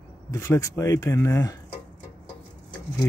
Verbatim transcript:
de flexpipe en uh,